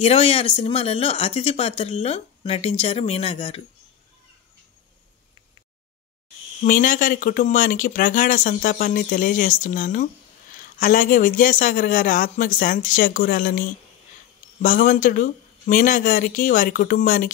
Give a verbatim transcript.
ఇరవై ఆరు సినిమాలలో అతిథి పాత్రల్లో నటించారు మీనా గారు. మీనా గారి కుటుంబానికి ప్రగాఢ సంతాపాన్ని తెలియజేస్తున్నాను. అలాగే విద్యాసాగర్ గారి ఆత్మకి శాంతి చేకూరాలని భగవంతుడు మీనా గారికి వారి కుటుంబానికి